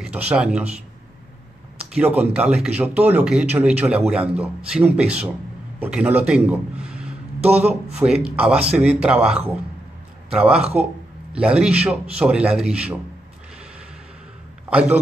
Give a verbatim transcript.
estos años, quiero contarles que yo todo lo que he hecho lo he hecho laburando, sin un peso, porque no lo tengo. Todo fue a base de trabajo, trabajo ladrillo sobre ladrillo. Al